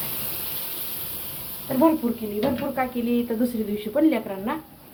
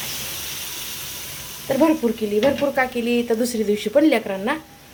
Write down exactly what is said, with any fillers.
तर भरपूर केली. भरपूर का केली तर दुसऱ्या दिवशी पण लेकरांना